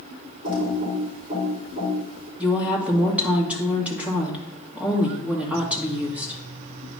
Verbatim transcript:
You will have the more time to learn to draw it, only when it ought to be used.